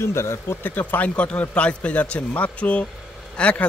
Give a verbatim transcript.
সুন্দর আর প্রত্যেকটা ফাইন কটনের প্রাইস পেয়ে যাচ্ছেন মাত্র এক